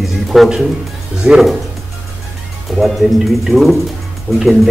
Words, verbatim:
is equal to zero. What then do we do? We can